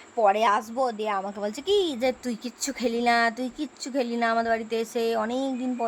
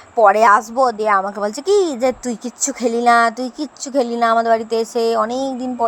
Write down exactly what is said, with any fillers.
পরে আসবো, দিয়ে আমাকে বলছে কি যে তুই কিচ্ছু খেলি না তুই কিচ্ছু খেলি না আমাদের বাড়িতে এসে, অনেক দিন পর